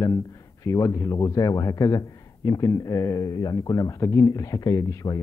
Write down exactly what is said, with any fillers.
في وجه الغزاة وهكذا. يمكن يعني كنا محتاجين الحكاية دي شوية.